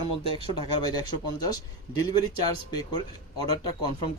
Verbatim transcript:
মধ্যে একশো, ঢাকার বাইরে একশো পঞ্চাশ ডেলিভারি চার্জ পে করে অর্ডারটা কনফার্ম